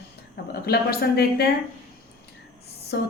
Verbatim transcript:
अब अगला प्रश्न देखते हैं। सौ